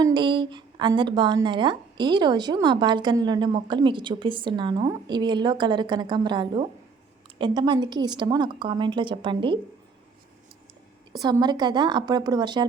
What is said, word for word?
అండి అందరు బాగున్నారా? ఈరోజు మా బాల్కనీలో ఉండే మొక్కలు మీకు చూపిస్తున్నాను. ఇవి ఎల్లో కలర్ కనకాంబరాలు. ఎంతమందికి ఇష్టమో నాకు కామెంట్లో చెప్పండి. సమ్మర్ కదా, అప్పుడప్పుడు వర్షాలు